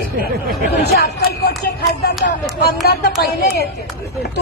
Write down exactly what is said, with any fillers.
तुमच्या अक्कलकोटचे खासदार आमदार तर पहिले येते.